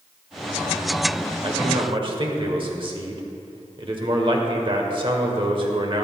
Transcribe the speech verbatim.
I do not much think they will succeed. It is more likely that some of those who are now